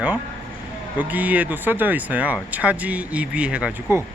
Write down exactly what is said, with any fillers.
여기에도 써져 있어요. 차지 이비 해가지고